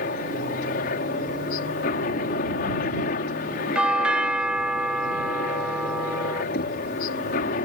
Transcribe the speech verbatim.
(no speech)